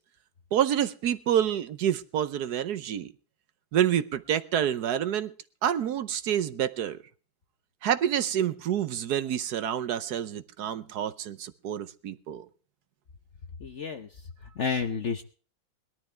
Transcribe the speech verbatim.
Positive people give positive energy. When we protect our environment, our mood stays better. Happiness improves when we surround ourselves with calm thoughts and supportive people. Yes, and